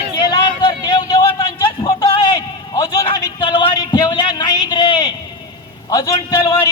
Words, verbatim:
गेला तर देव देवतांचेच फोटो आहेत. अजून आम्ही तलवारी ठेवल्या नाहीत रे. अजून तलवारी